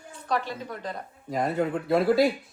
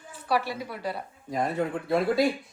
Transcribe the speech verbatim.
സ്കോട്ട്ലൻഡിൽ പോയിട്ട് വരാം. ഞാൻ ജോണിക്കുട്ടി ജോണിക്കുട്ടി